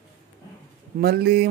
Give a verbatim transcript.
మళ్ళీ